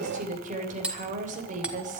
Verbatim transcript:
to the curative powers of Apis